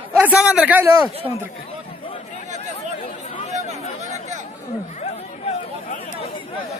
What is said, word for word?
समुद्र कह लो समुद्र